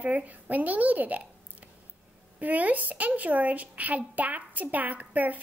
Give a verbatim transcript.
when they needed it. Bruce and George had back-to-back birthdays.